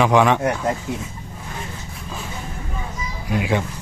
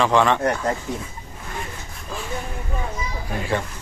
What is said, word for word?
น้องพอเนาะเออสายปิ่นนี่ครับ